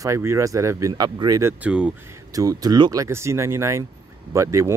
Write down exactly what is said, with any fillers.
five Viras that have been upgraded to, to, to look like a C ninety-nine, but they won't